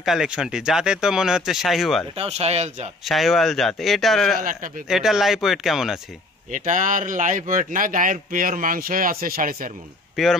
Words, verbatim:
কালেকশনটি জাতে তো মনে হচ্ছে শাহিওয়াল, এটাও শাহিওয়াল জাত, শাহিওয়াল জাত। এটার এটার লাইভ ওয়েট কেমন আছে? এটার লাইভ ওয়েট না, গায়ের পিওর মাংস আছে সাড়ে চার মণ, পিওর